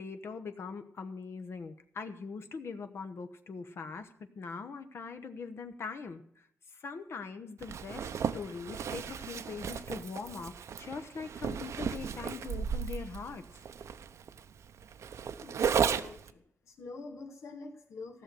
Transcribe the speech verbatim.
later become amazing. I used to give up on books too fast, but now I try to give them time. Sometimes the best stories take a few pages to warm up, just like some people take time to open their hearts. Slow books are like slow